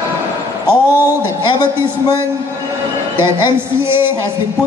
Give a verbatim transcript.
all the advertisement that M C A has been put